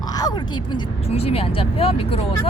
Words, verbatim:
아 그렇게 이쁜지 중심이 안 잡혀? 미끄러워서?